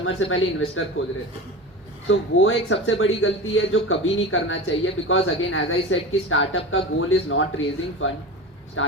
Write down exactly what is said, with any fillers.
Customer से पहले investor खोज रहे थे। तो वो एक सबसे बड़ी गलती है जो कभी नहीं करना चाहिए, because again as I said कि स्टार्टअप का goal is not raising fund,